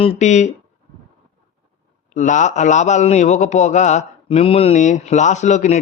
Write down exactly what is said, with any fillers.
ఎటువంటి లా లాభాలను ఇవ్వకపోగా మిమ్మల్ని లాస్లోకి